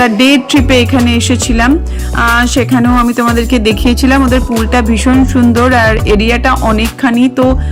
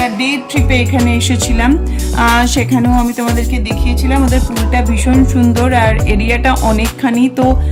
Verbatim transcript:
Day ট্রিপে এখানে এসেছিলাম, সেখানেও আমি তোমাদেরকে দেখিয়েছিলাম। ওদের পুলটা ভীষণ সুন্দর আর এরিয়াটা অনেকখানি। তো